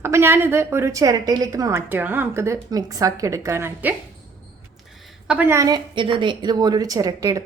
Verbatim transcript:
അപ്പം ഞാനിത് ഒരു ചിരട്ടയിലേക്ക് മാറ്റുകയാണ് നമുക്കിത് മിക്സാക്കി എടുക്കാനായിട്ട്. അപ്പം ഞാൻ ഇത് ഇതുപോലൊരു ചിരട്ട എടുത്ത്